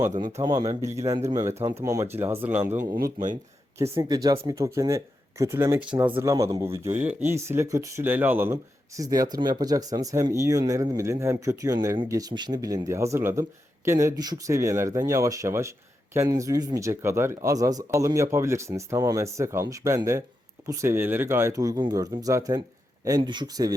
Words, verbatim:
adını tamamen bilgilendirme ve tanıtım amacıyla hazırlandığını unutmayın. Kesinlikle Just Me Token'i kötülemek için hazırlamadım bu videoyu. İyisiyle kötüsüyle ele alalım. Siz de yatırım yapacaksanız hem iyi yönlerini bilin hem kötü yönlerini, geçmişini bilin diye hazırladım. Gene düşük seviyelerden yavaş yavaş kendinizi üzmeyecek kadar az az alım yapabilirsiniz. Tamamen size kalmış. Ben de bu seviyeleri gayet uygun gördüm. Zaten en düşük seviye